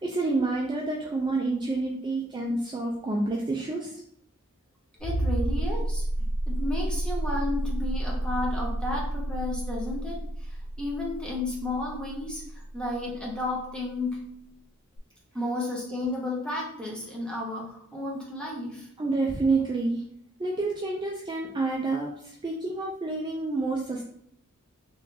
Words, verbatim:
It's a reminder that human ingenuity can solve complex issues. It really is. It makes you want to be a part of that progress, doesn't it? Even in small ways, like adopting more sustainable practice in our own life. Definitely. Little changes can add up. Speaking of living more sustainably,